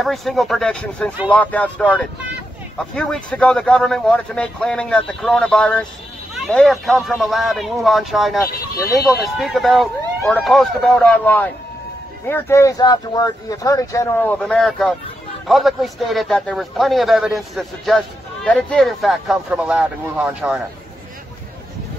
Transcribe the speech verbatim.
Every single prediction since the lockdown started. A few weeks ago, the government wanted to make claiming that the coronavirus may have come from a lab in Wuhan, China, illegal to speak about or to post about online. Mere days afterward, the Attorney General of America publicly stated that there was plenty of evidence to suggest that it did in fact come from a lab in Wuhan, China.